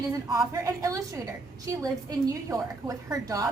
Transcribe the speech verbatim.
She is an author and illustrator. She lives in New York with her dog